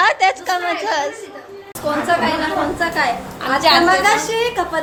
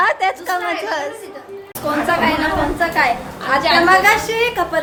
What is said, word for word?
त्याच कामाचं कोणचा काय ना कोणचा काय आता मगाशी कपल